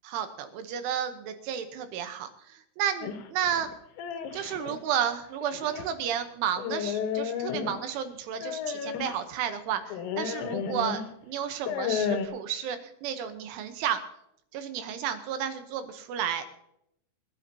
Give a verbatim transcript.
好的，我觉得你的建议特别好。那那就是如果如果说特别忙的时，就是特别忙的时候，你除了就是提前备好菜的话，但是如果你有什么食谱是那种你很想，就是你很想做但是做不出来，